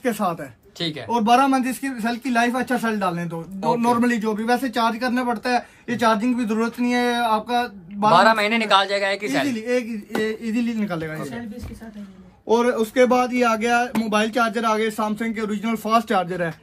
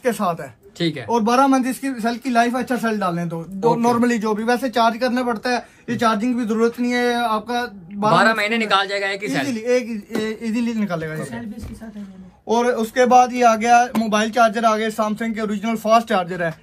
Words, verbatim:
के साथ है, ठीक है। और बारह मंथ इसकी सेल की लाइफ, अच्छा सेल डालने तो नॉर्मली जो भी वैसे चार्ज करना पड़ता है, ये चार्जिंग की जरूरत नहीं है, आपका बारह महीने निकाल जाएगा एक इजीली निकालेगा सेल भी इसके साथ है। और उसके बाद ये आ गया मोबाइल चार्जर आ गया, सैमसंग के ओरिजिनल फास्ट चार्जर है,